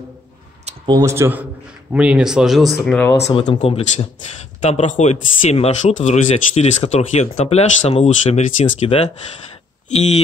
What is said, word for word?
полностью мнение сложилось, сформировалось в этом комплексе. Там проходит семь маршрутов, друзья, четыре из которых едут на пляж, самый лучший Америтинский, да, и